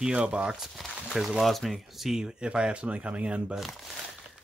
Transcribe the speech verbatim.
P O box because it allows me to see if I have something coming in, but